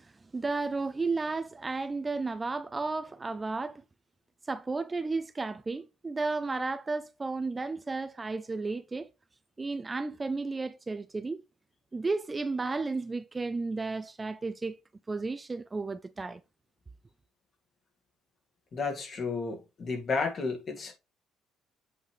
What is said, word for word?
The Rohillas and the Nawab of Awadh supported his campaign. The Marathas found themselves isolated in unfamiliar territory. This imbalance weakened their strategic position over the time. That's true. The battle, it's